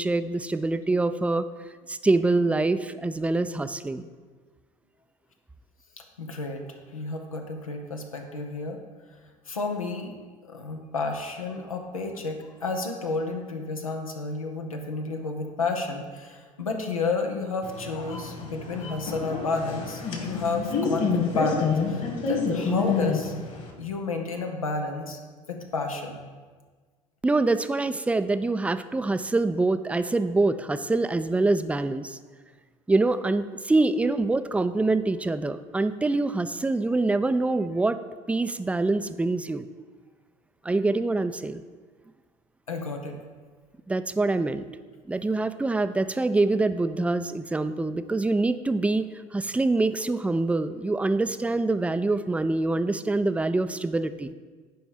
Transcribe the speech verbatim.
check the stability of a stable life as well as hustling. Great. You have got a great perspective here. For me, uh, passion or paycheck, as you told in previous answer, you would definitely go with passion. But here you have choose between hustle or balance. You have Please gone with enter balance. the Then how concession code. does you maintain a balance with passion? No, that's what I said, that you have to hustle both. I said both, hustle as well as balance. You know, and see, you know, both complement each other. Until you hustle, you will never know what peace balance brings you. Are you getting what I'm saying? I got it. That's what I meant. That you have to have, that's why I gave you that Buddha's example, because you need to be, hustling makes you humble. You understand the value of money, you understand the value of stability.